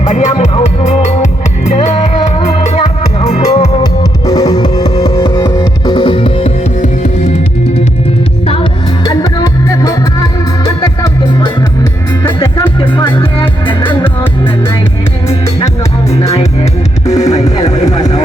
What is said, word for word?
ปัญญามึงเอากูเด้อยามเอากูเศร้าอันบ้านและเขาอายมันแต่เศร้าจนวันทำมันแต่เศร้าจนวันแยกแต่นั่งนอนนั่นในแหงนั่งนอนในแหงไม่แค่ละไม่พอเศร้า